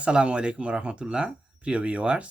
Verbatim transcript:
আসসালামু আলাইকুম রহমতুল্লাহ। প্রিয় ভিউয়ার্স,